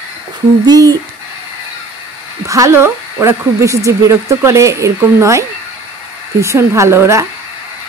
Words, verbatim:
খুবই ভালো, ওরা খুব বেশি যে বিরক্ত করে এরকম নয়, ভীষণ ভালো ওরা।